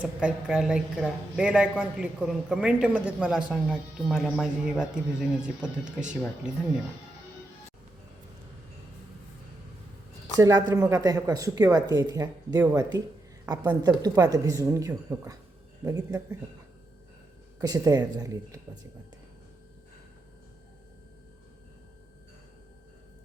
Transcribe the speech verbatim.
Subscribe करा, like करा, bell icon click करून कमेंटमध्ये मला सांगा की तुम्हाला माझी ही वाती भिजवण्याची पद्धत कशी वाटली. धन्यवाद. चला तर मग आता हे का सुके वाती आहेत ह्या देववाती आपण तर तुपात भिजवून घेऊ. हो का बघितलं का हो का कसे तयार झाले तुपाचे वाती.